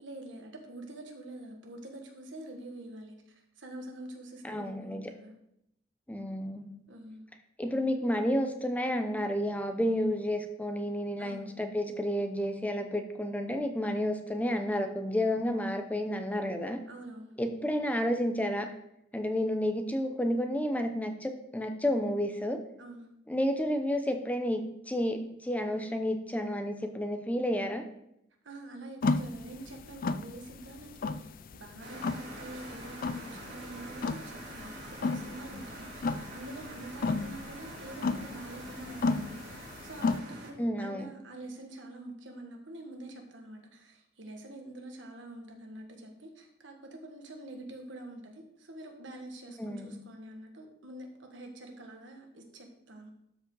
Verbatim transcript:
లేదు లేదు. అంటే పూర్తిగా చూడలేదు కదా! పూర్తిగా చూసే రివ్యూ ఇవ్వాలి. సగం సగం చూసేస్తే అవును. నిజం. కదా! హ్మ్. హ్మ్. ఇప్పుడు మీకు మనీ ఒస్తున్నాయన్నారు. ఈ హాబీని యూజ్ జేసుకొని నేనిలా అవును. ఇన్‌స్టా పేజ్ క్రియేట్ జేసి అలా పెట్టుకుంటుంటే నీకు మనీ ఒస్తున్నాయి అన్నారు. ఒక ఉద్యోగంగా మారిపోయిందన్నారు గదా! అవునవును. ఎప్పుడైనా ఆలోచించారా? అంటే నేను నెగెటివ్ కొన్ని కొన్ని మనకు నచ్చ నచ్చవు మూవీస్. అవును. నెగెటివ్ రివ్యూస్ ఎప్పుడైనా ఇచ్చి, ఛీ! అనవసరంగా ఇచ్చాను అనేసి ఎప్పుడైనా ఫీల్ అయ్యారా? ఆ! అలా ఏం లేదు. నేను చెప్పాను కదా! బేసిక్‌గా నాకి బాగా ఇంపాక్ట్ అయ్యే ఏవైనా నేర్చుకున్నాను అంటే చెప్తాను. ఇప్పుడు సినిమాలుంటాయి. అందులో ఎంత బాగున్నా కూడా ఏదో ఒకటి బాలేకుండా ఉంటుంది. సో, అలాంటప్పుడు హ్మ్. పైగా అవును. ఆ లెసన్ చాలా ముఖ్యం అన్నప్పుడు నేను ముందే చెప్తాననమాట. ఈ లెసన్ ఇందులో చాలా ఉంటదన్నట్టు చెప్పి, కాకపోతే కొంచెం నెగెటివ్ కూడా ఉంటది. సో, మీరు బ్యాలెన్స్ చేసుకొని హ్మ్. చూసుకోండి అన్నట్టు ముందే ఒక హెచ్చరికలాగా ఇచ్చి చెప్తాను.